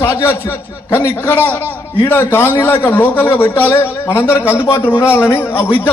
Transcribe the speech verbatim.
Start చేయొచ్చు. కానీ ఇక్కడ ఈడ కాలనీలో ఇక్కడ లోకల్ గా పెట్టాలి, మనందరికి అందుబాటులో ఉండాలని ఆ విద్య